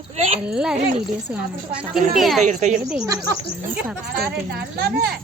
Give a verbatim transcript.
എല്ലാവരും വീഡിയോസ് കാണുന്നുണ്ട്. സബ്സ്ക്രൈബ് ചെയ്യുന്നു.